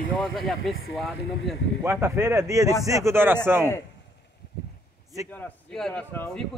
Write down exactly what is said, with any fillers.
E abençoada em nome de Jesus. Quarta-feira é dia de ciclo de oração. É, é. Dia de oração. Dia de oração.